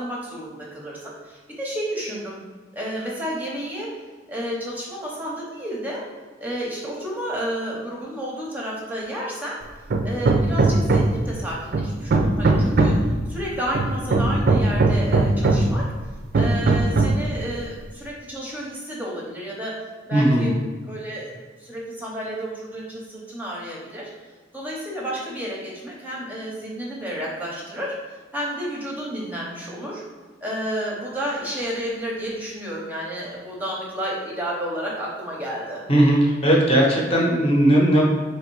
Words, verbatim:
anlamak zorunda kalırsın. Bir de şeyi düşündüm, eee, mesela yemeği, eee, çalışma masanda değil de, eee, işte, oturma, eee, grubunun olduğu tarafta yersen, eee, birazcık zihnin de sakinleşmiş olur. Hani, çünkü sürekli aynı masada, aynı yerde, eee, çalışmak, eee, seni, eee, sürekli çalışıyor hissi de olabilir ya da Hı hı. belki, böyle, sürekli sandalyede oturduğun için sırtın ağrıyabilir. Dolayısıyla başka bir yere geçmek hem, eee, zihnini berraklaştırır hem de vücudun dinlenmiş olur. Eee, bu da işe yarayabilir diye düşünüyorum. Yani, bu dağınıklığa ilave olarak aklıma geldi. Hı hı. Evet, gerçekten n ne